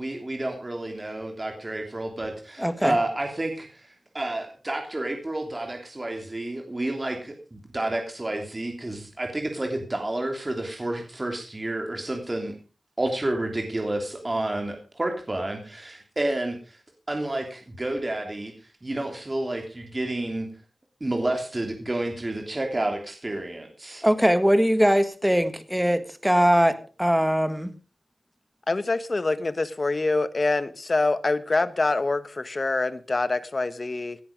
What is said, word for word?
We we don't really know, Doctor April, but Okay. uh, I think uh, Doctor April dot X Y Z. We like .xyz because I think it's like a dollar for the for, first year or something ultra ridiculous on pork bun, and unlike GoDaddy, you don't feel like you're getting molested going through the checkout experience. Okay, what do you guys think? It's got um I was actually looking at this for you, and so I would grab .org for sure and .xyz